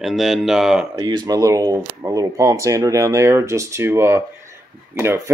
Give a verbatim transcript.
And then uh, I used my little my little palm sander down there just to uh, you know